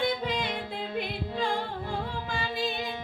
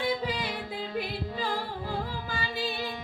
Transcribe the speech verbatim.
ভেদ ভিন্ন